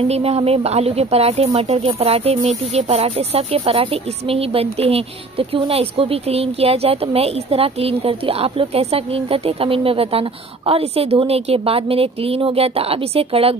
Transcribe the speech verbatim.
मंडी में हमें आलू के पराठे, मटर के पराठे, मेथी के पराठे, सब के पराठे इसमें ही बनते हैं, तो क्यों ना इसको भी क्लीन किया जाए। तो मैं इस तरह क्लीन करती हूँ, आप लोग कैसा क्लीन करते हैं कमेंट में बताना। और इसे धोने के बाद मैंने क्लीन हो गया था। अब इसे कड़क